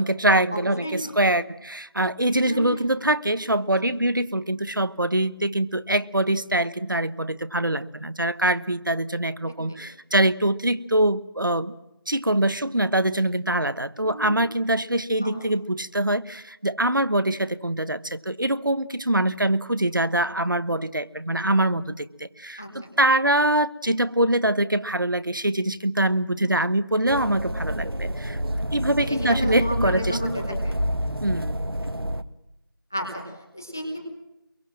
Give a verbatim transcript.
অনেকে ট্রায়াঙ্গেল, অনেকে স্কোয়ার। আ এই জিনিসগুলো কিন্তু থাকে। সব বডি বিউটিফুল কিন্তু সব বডিতে কিন্তু এক বডি স্টাইল কিন্তু আরেক বডিতে ভালো লাগবে না। যারা কার্ভি তাদের জন্য একরকম। যারা একটু অতিরিক্ত আ চিকন বা শুকনা তাদের জন্য কিন্তু আলাদা। তো আমার কিন্তু আসলে সেই দিক থেকে বুঝতে হয় যে আমার বডির সাথে কোনটা যাচ্ছে। তো এরকম কিছু মানুষকে আমি খুঁজি যারা আমার বডি টাইপের মানে আমার মতো দেখতে। তো তারা যেটা পড়লে তাদেরকে ভালো লাগে সেই জিনিস কিন্তু আমি বুঝি যে আমি পড়লেও আমাকে ভালো লাগবে। তো এভাবে কিন্তু আসলে করার চেষ্টা করি। হুম। আচ্ছা। তো সেক্ষেত